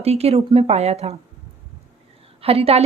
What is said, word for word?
पति के रूप में पाया था। हरिताली